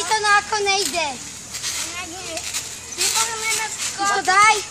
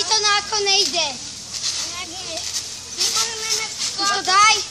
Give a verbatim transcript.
To na ako nejde. Ty daj.